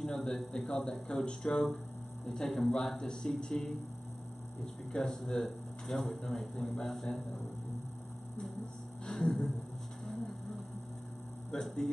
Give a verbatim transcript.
You know that they call that code stroke. They take them right to C T. It's because of the. Y'all would know anything about that, though, would you? Yes. But the